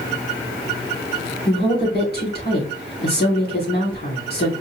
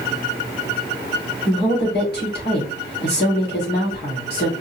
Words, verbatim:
And hold a bit too tight, and so make his mouth hard, so